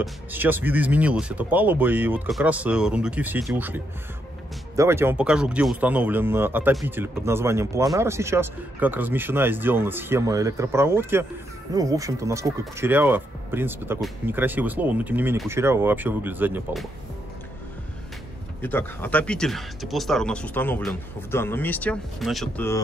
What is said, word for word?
Сейчас видоизменилась эта палуба, и вот как раз рундуки все эти ушли. Давайте я вам покажу, где установлен отопитель под названием Планар сейчас, как размещена и сделана схема электропроводки. Ну, в общем-то, насколько кучеряво, в принципе, такое некрасивое слово, но тем не менее кучеряво вообще выглядит задняя палуба. Итак, отопитель Теплостар у нас установлен в данном месте. Значит,